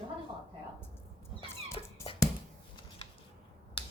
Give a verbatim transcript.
하는 것 같아요.